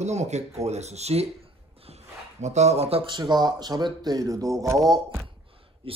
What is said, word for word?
のも結構ですし、また私が喋っている動画を